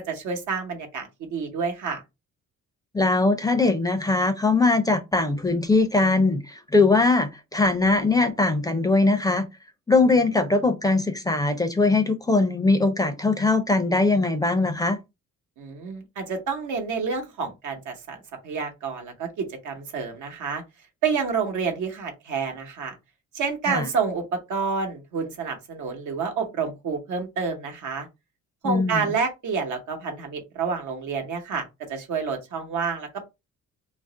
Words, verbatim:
จะช่วยสร้างบรรยากาศที่ดีด้วยค่ะ แล้วถ้าเด็กนะคะเขามาจากต่างพื้นที่กันหรือว่าฐานะเนี่ยต่างกันด้วยนะคะโรงเรียนกับระบบการศึกษาจะช่วยให้ทุกคนมีโอกาสเท่าๆกันได้ยังไงบ้างล่ะคะอืมอาจจะต้องเน้นในเรื่องของการจัดสรรทรัพยากรแล้วก็กิจกรรมเสริมนะคะไปยังโรงเรียนที่ขาดแคลนนะคะเช่นการค่ะส่งอุปกรณ์ทุนสนับสนุนหรือว่าอบรมครูเพิ่มเติมนะคะโครอืมงการแลกเปลี่ยนแล้วก็พันธมิตรระหว่างโรงเรียนเนี่ยค่ะก็จะช่วยลดช่องว่างแล้วก็